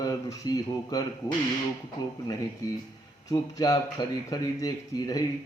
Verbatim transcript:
ऋषि होकर कोई रोक टोक नहीं की, चुपचाप खड़ी खड़ी देखती रही।